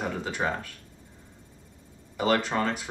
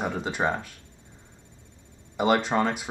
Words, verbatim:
out of the trash. Electronics